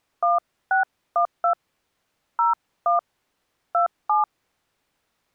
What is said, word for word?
(no speech)